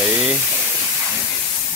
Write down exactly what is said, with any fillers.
Đấy.